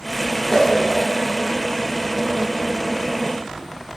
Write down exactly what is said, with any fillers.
(no speech)